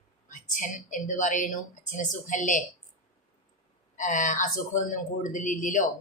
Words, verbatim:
അച്ഛൻ എന്ത് പറയണു? അച്ഛന് സുഖല്ലേ? അസുഖമൊന്നും കൂടുതലില്ലല്ലോ?